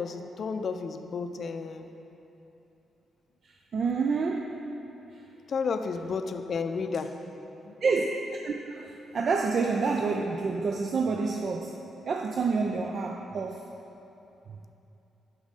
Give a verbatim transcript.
He turned off his boat, uh, turned off his boat and reader. This at that situation, that's what you do because it's nobody's fault. You have to turn your, your app off.